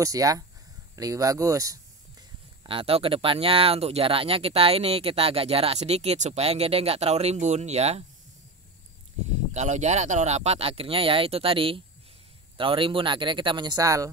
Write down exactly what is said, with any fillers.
ya, lebih bagus. Atau kedepannya untuk jaraknya kita ini kita agak jarak sedikit supaya gede nggak terlalu rimbun ya. Kalau jarak terlalu rapat akhirnya ya itu tadi terlalu rimbun, akhirnya kita menyesal.